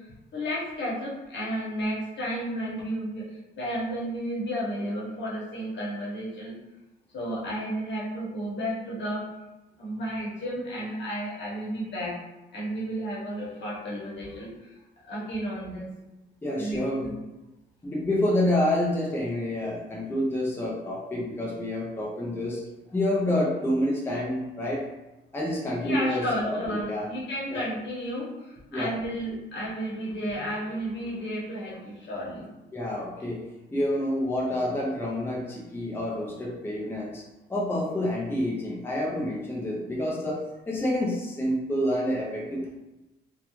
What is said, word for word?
So let's catch up uh, next time when we will be, when when we will be available for the same conversation. So I will have to go back to the my gym, and I I will be back, and we will have a short conversation again on this. Yeah, Will you? sure. Be- Before that, I'll just uh, conclude this uh, topic because we have talked in this. We have uh, two minutes time, right? I'll just conclude Yeah, this sure, topic. sure. Yeah, You can yeah, continue. I yeah, will I will be there. I will be there to help you surely. yeah. Okay. You know what are the groundnut chicky or roasted peanuts or powerful anti-aging? I have to mention this because uh, it's like a simple and effective